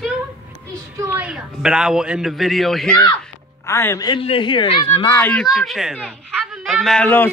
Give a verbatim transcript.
Destroyer. But I will end the video here. No! I am ending it here as my YouTube channel. Have a Matt Lowe.